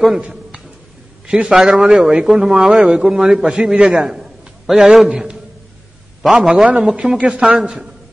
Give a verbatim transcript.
કુંઠ ક્ષીરસાગરમાંથી વૈકુંઠમાં આવે, વૈકુંઠમાંથી પછી બીજે જાય, પછી અયોધ્યા. તો આ ભગવાનના મુખ્ય મુખ્ય સ્થાન છે.